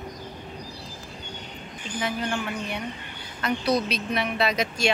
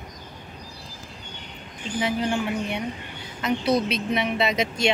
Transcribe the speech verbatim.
Tignan nyo naman yan. Ang tubig ng dagat yan.